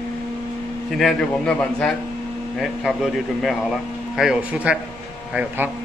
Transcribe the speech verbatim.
今天就我们的晚餐，哎，差不多就准备好了，还有蔬菜，还有汤。